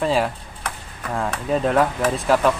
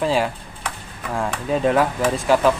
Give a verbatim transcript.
ya. Nah, ini adalah garis cutoff